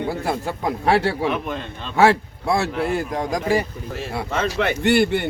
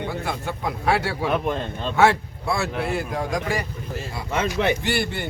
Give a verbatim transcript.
પંચાવન છપ્પન સાઠ એકોન સાઠ બાવીસ ભાઈ દતડે બાવીસ ભાઈ વી બેન